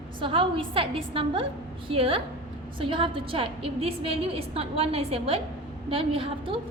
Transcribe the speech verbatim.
So how we set this number? Here. So you have to check. If this value is not one nine seven, then we have to